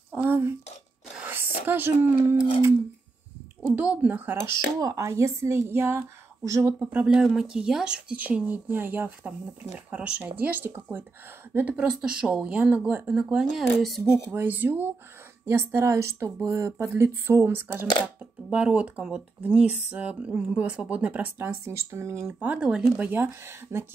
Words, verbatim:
скажем, удобно, хорошо. А если я уже вот поправляю макияж в течение дня, я, в, там, например, в хорошей одежде какой-то, но это просто шоу. Я наклоняюсь буквой зю, я стараюсь, чтобы под лицом, скажем так, под подбородком, вот вниз было свободное пространство, ничто на меня не падало, либо я накидываю